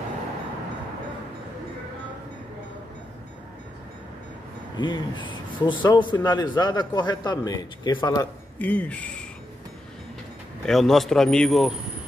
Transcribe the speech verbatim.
Isso. Função finalizada corretamente. Quem fala isso é o nosso amigo